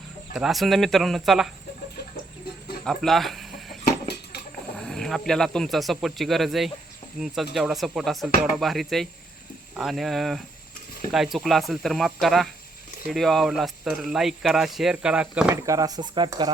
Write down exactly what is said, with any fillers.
तर असून द्या मित्रांनो, चला आपला आपल्याला तुमचा सपोर्टची गरज आहे. तुमचा जेवढा सपोर्ट असेल तेवढा भारीच आहे. आणि काय चुकलं असेल तर माफ करा. व्हिडिओ आवडला तर लाईक करा, शेअर करा, कमेंट करा, सबस्क्राईब करा.